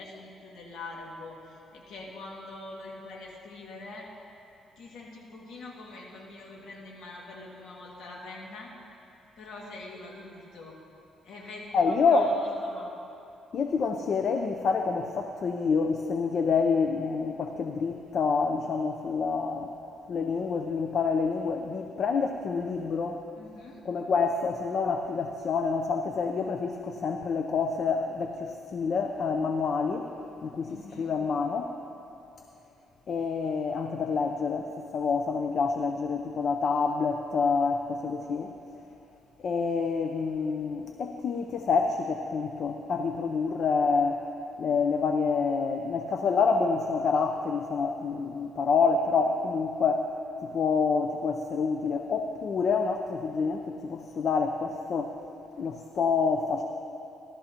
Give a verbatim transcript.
dell'arabo, e che quando lo impari a scrivere ti senti un pochino come il bambino che prende in mano per la prima volta la penna, però sei un adulto e vedi eh, io, io ti consiglierei di fare come ho fatto io, visto che mi chiedevi qualche dritta, diciamo, sulla, sulle lingue, sull'imparare le lingue, di prenderti un libro come questo, se no un'applicazione, non so, anche se io preferisco sempre le cose vecchio stile, eh, manuali, in cui si scrive a mano, e anche per leggere, stessa cosa, non mi piace leggere tipo da tablet e cose così, e, e ti, ti eserciti appunto a riprodurre le, le varie, nel caso dell'arabo non sono caratteri, sono mh, parole, però comunque Ti può, ti può essere utile. Oppure un altro suggerimento che ti posso dare, questo lo sto facendo